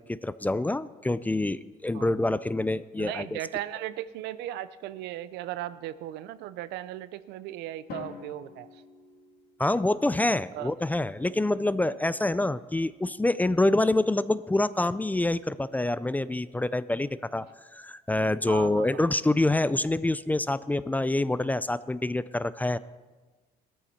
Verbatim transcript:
की तरफ जाऊँगा क्योंकि एंड्रॉइड वाला फिर मैंने ये नहीं, आईओएस डेटा की एनालिटिक्स में भी आजकल ये है कि अगर आप देखोगे ना तो डेटा एनालिटिक्स में भी एआई का उपयोग है। हाँ वो तो है, वो तो है, लेकिन मतलब ऐसा है ना कि उसमें एंड्रॉइड वाले में तो लगभग पूरा काम ही एआई कर पाता है यार। मैंने अभी थोड़े टाइम पहले ही देखा था, जो एंड्रॉइड स्टूडियो है उसने भी उसमें साथ में अपना एआई मॉडल है साथ में इंटीग्रेट कर रखा है।